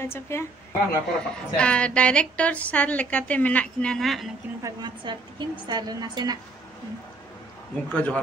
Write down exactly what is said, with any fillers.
director sir लेकाते मेना किना ना नकिन भगवत सर तिकिन सर नासेना मुका जोहार